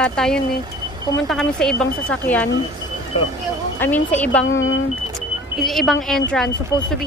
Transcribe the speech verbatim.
Tayo eh. Pumunta kami sa ibang sasakyan. I mean sa ibang ibang entrance. Supposed to be